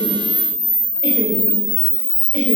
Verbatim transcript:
(no speech)